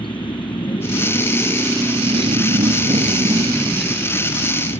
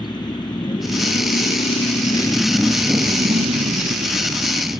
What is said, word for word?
(no speech)